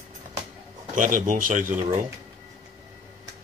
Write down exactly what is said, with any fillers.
Butter both sides of the roll.